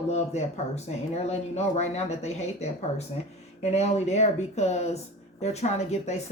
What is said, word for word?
love that person, and they're letting you know right now that they hate that person, and they're only there because they're trying to get themselves